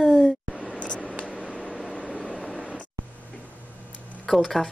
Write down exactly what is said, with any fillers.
Cold coffee.